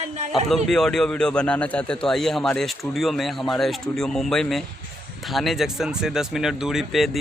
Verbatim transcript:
आप लोग भी ऑडियो वीडियो बनाना चाहते तो आइए हमारे स्टूडियो में। हमारा स्टूडियो मुंबई में थाने जंक्शन से दस मिनट दूरी पे